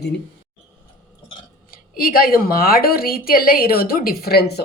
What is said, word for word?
ಈಗ ಇದು ಮಾಡೋ ರೀತಿಯಲ್ಲೇ ಇರೋದು ಡಿಫ್ರೆನ್ಸ್.